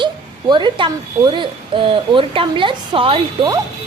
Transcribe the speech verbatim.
ஒரு டம் ஒரு ஒரு டம்ளர் சால்ட்டும்